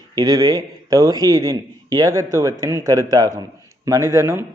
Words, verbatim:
இதுவே தௌஹீதின் ஏகத்துவத்தின் கருத்தாகும். மனிதனும்